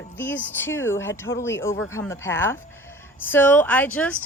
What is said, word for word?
These two had totally overcome the path. So I just